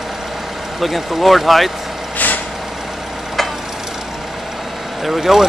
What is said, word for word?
Looking at the Lord height. There we go.